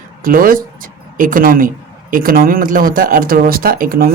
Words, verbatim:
closed economy, economy मतलब होता है अर्थव्यवस्था, इकोनॉमी